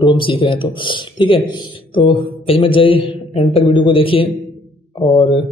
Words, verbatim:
रोम सीख रहे हैं तो ठीक है। तो कहीं मत जाइए, एंड तक वीडियो को देखिए और